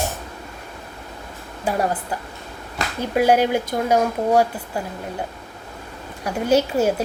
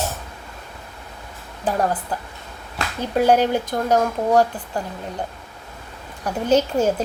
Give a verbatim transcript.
ഇതാണ് അവസ്ഥ. ഈ പിള്ളേരെ വിളിച്ചുകൊണ്ട് അവൻ പോവാത്ത സ്ഥലങ്ങളില്ല. അതിലേക്ക്